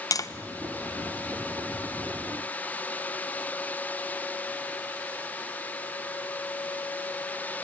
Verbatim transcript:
(no speech)